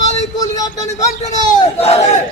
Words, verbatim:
వెంటనే